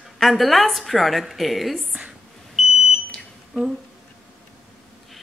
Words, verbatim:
And the last product is, oh,